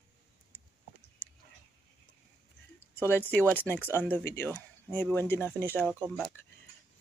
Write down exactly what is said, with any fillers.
So let's see what's next on the video. Maybe when dinner finish, I'll come back